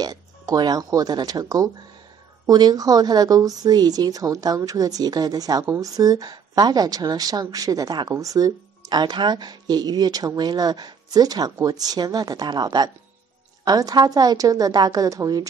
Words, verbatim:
果然获得了成功。五年后，他的公司已经从当初的几个人的小公司发展成了上市的大公司，而他也一跃成为了资产过千万的大老板。而他在征得大哥的同意之